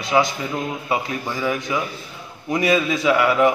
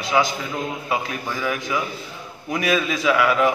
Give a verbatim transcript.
सास फेर्नु तकलिफ भइरहेको छ उनीहरूले चाहिँ आएर